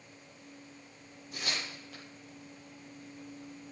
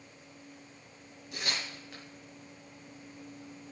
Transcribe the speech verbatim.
(no speech)